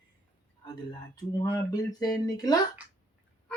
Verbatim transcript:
अगला चूहा बिल से निकला।